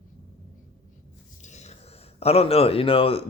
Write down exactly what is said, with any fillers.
I don't know, you know,